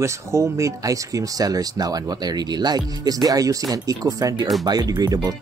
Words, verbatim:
With homemade ice cream sellers now, and what I really like is they are using an eco-friendly or biodegradable